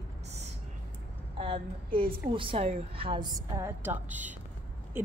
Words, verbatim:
um, is also has uh, Dutch